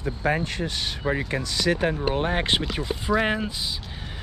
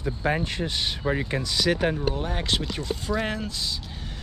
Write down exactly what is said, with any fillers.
The benches where you can sit and relax with your friends.